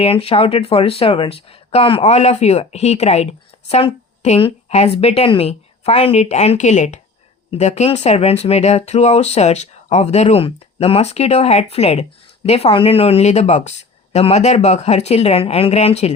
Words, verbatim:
and shouted for his servants. "Come, all of you," he cried. "Something has bitten me. Find it and kill it." The king's servants made a thorough search of the room. The mosquito had fled. They found only the bugs, the mother bug, her children and grandchildren.